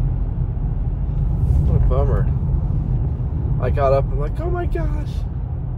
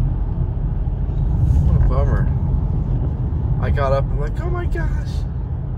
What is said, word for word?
What a bummer. I got up and I'm like, oh my gosh.